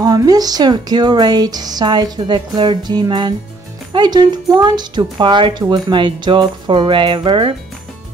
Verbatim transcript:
"Oh, Mister Curate," sighed the clergyman, "I don't want to part with my dog forever."